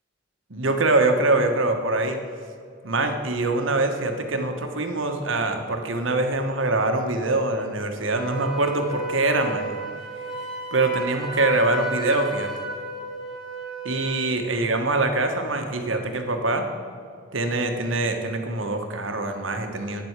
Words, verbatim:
Yo creo, yo creo, yo creo, por ahí. Man, y yo una vez, fíjate que nosotros fuimos a, porque una vez íbamos a grabar un video en la universidad, no me acuerdo por qué era, man, pero teníamos que grabar un video, fíjate. Y eh, llegamos a la casa, man, y fíjate que el papá tiene, tiene, tiene como dos carros, además, y tenía,